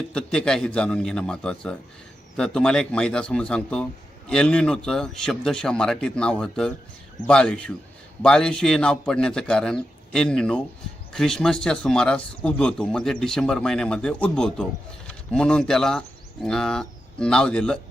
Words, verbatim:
तथ्य काय हे जाणून घेणं महत्त्वाचं. तर तुम्हाला एक माहीत असं म्हणून सांगतो, एल निनोचं शब्दशः मराठीत नाव होतं बाळ येशू. बाळ येशू हे नाव पडण्याचं कारण एल निनो ख्रिसमसच्या सुमारास उद्भवतो, म्हणजे डिसेंबर महिन्यामध्ये उद्भवतो, म्हणून त्याला नाव दिलं